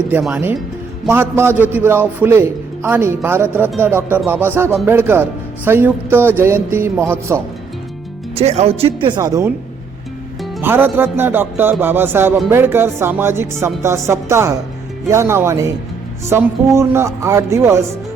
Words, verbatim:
विद्यमाने महात्मा ज्योतिराव फुले आणि भारतरत्न डॉक्टर बाबासाहेब आंबेडकर संयुक्त जयंती महोत्सव चे औचित्य साधून भारतरत्न डॉक्टर बाबासाहेब आंबेडकर सामाजिक समता सप्ताह या नावाने संपूर्ण आठ दिवस